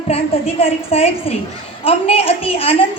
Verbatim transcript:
પ્રાંત અધિકારી સાહેબ શ્રી, અમને અતિ આનંદ